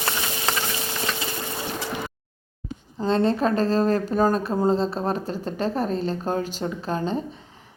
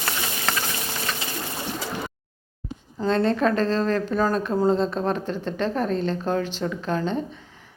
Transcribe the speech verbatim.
അങ്ങനെ കടുക് വേപ്പില ഉണക്കമുളകൊക്കെ വറുത്തെടുത്തിട്ട് കറിയിലൊക്കെ ഒഴിച്ചു കൊടുക്കുകയാണ്.